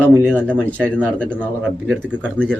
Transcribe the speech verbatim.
മുന്നിൽ നല്ല മനുഷ്യരായിട്ട് നടന്നിട്ട് നാളെ റബ്ബിൻ്റെ അടുത്തേക്ക് കടന്നു ചെല്ലാം.